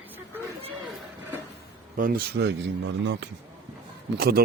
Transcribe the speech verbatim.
Ben de şuraya gireyim bari, ne yapayım? Bu kadar